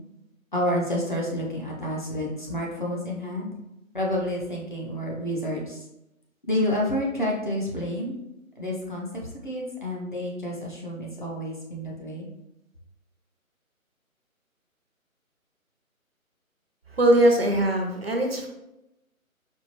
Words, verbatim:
Our ancestors looking at us with smartphones in hand, probably thinking we're wizards. Do you ever try to explain these concepts to kids and they just assume it's always been that way? Well, yes, I have, and it's